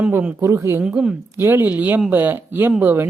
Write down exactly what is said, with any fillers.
இயம்பும் குறுகு எங்கும் ஏழில் இயம்ப இயம்புவன்